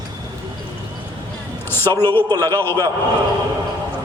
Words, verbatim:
सब लोगों को लगा होगा